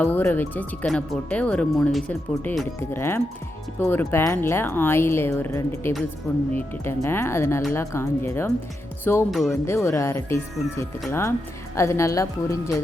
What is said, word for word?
ஊற வச்ச சிக்கனை போட்டு ஒரு மூணு விசில் போட்டு எடுத்துக்கிறேன். இப்போ ஒரு பேனில் ஆயில் ஒரு ரெண்டு டேபிள் ஸ்பூன் விட்டுட்டேங்க. அது நல்லா காஞ்சதும் சோம்பு வந்து ஒரு அரை டீஸ்பூன் சேர்த்துக்கலாம். அது நல்லா புரிஞ்சதும்